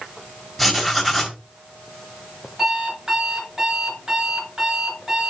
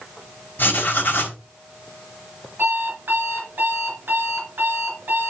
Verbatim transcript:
(no speech)